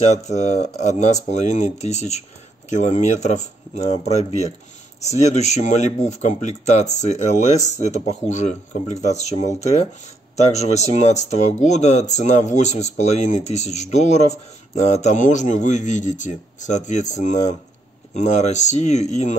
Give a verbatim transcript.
одна с половиной тысяч километров пробег. Следующий Malibu в комплектации эл эс, это похуже комплектация, чем эл тэ, также две тысячи восемнадцатого года, цена восемь с половиной тысяч долларов. Таможню вы видите, соответственно, на Россию и на